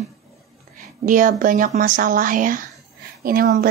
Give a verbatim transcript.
dia banyak masalah ya. Ini membuat